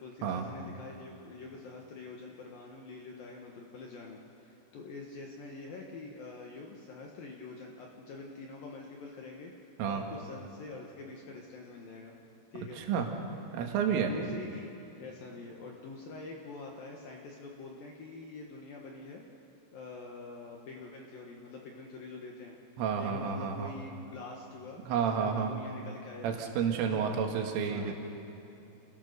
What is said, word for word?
तुलसीदास ने हाँ। लिखा है, युग युग सहस्त्र योजन पर भानुम लील्यो ताहि मधुर फल जानू। तो इस जिसमें ये है कि अ, युग सहस्त्र योजन, अब जब इन तीनों का मल्टीपल करेंगे तो आपको हाँ। सन से अर्थ के बीच का डिस्टेंस मिल जाएगा। ठीक है। अच्छा, ऐसा भी और है। दूसरी, ऐसा भी है, और दूसरा एक वो आता है, साइंटिस्ट लोग बोलते हैं कि ये दुनिया बनी है बिग बैंग थ्योरी, मतलब बिग बैंग थ्योरी जो देते हैं, हाँ हाँ एक हाँ हाँ मतलब हाँ। कोई ब्लास्ट हुआ हाँ जिससे हाँ मतलब हाँ दुनिया निकल के आ हाँ, जाती है, एक्सपेंशन हुआ था उसे से हाँ। ही।